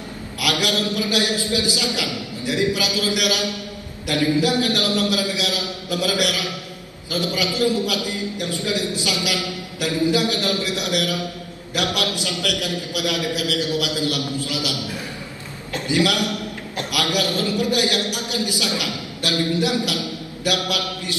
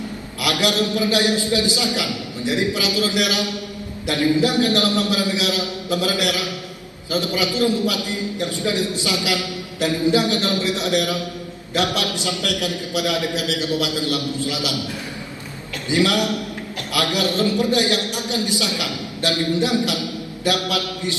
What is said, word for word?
Agar perda yang sudah disahkan menjadi peraturan daerah dan diundangkan dalam lembaran negara, lembaran daerah, serta peraturan bupati yang sudah disahkan dan diundangkan dalam berita daerah dapat disampaikan kepada D P R D Kabupaten Lampung Selatan. Lima, agar perda yang akan disahkan dan diundangkan dapat